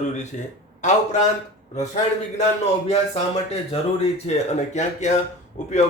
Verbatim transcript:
જરૂરી છે. આ ઉપરાંત રસાયણ વિજ્ઞાનનો અભ્યાસ શા માટે જરૂરી છે અને ક્યાં ક્યાં ઉપયોગ